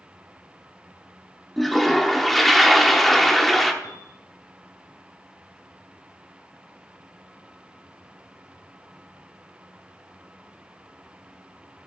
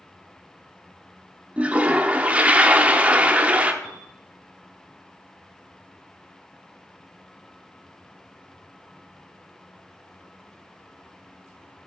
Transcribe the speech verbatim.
(no speech)